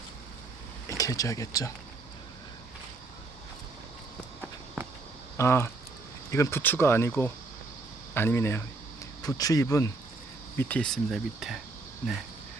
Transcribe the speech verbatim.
이렇게 해줘야겠죠. 아, 이건 부추가 아니고 아니네요. 부추잎은 밑에 있습니다. 밑에. 네.